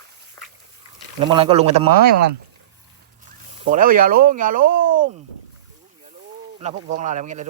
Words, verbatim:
แล้วบางนั้นก็ลงไปทำไมบางนั้นบอกแล้วว่าอย่าลงอย่าลงน่าพกฟองอะไรบางอย่างเลย